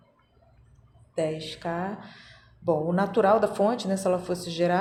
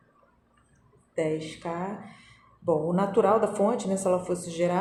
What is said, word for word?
dez K. Bom, o natural da fonte, né, se ela fosse gerar